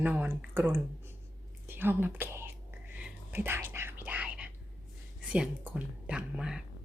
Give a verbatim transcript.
นอนกรนที่ห้องรับแขกไปถ่ายหน้าไม่ได้นะเสียงคนดังมาก